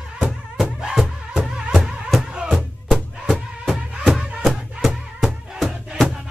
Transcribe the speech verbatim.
(no speech)